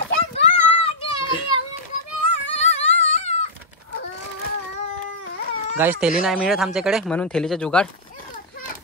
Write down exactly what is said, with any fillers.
guys थैली नाही मिळत आमच्याकडे म्हणून थैलीचा जुगाड